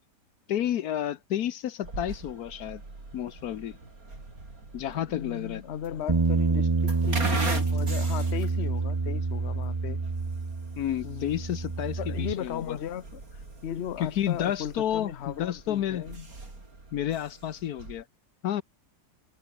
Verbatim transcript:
तेई तेईस से सत्ताईस होगा शायद, मोस्ट प्रोबेबली, जहां तक लग रहा हम्म, है। अगर बात करें डिस्ट्रिक्ट की तो मेरा दो हज़ार, हाँ तेईस ही होगा, तेईस होगा वहाँ पे। हम्म, हम्म, तेईस से सत्ताईस के पर ये बीच में बताओ होगा। मुझे आप, ये जो क्योंकि आपका दस तो, कोलकाता में हावड़ा दस तो ब्रिज मेरे है। मेरे आसपास ही हो गया। हाँ,